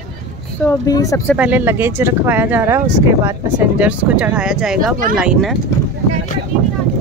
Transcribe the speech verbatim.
तो अभी सबसे पहले लगेज रखवाया जा रहा है, उसके बाद पैसेंजर्स को चढ़ाया जाएगा, वो लाइन है।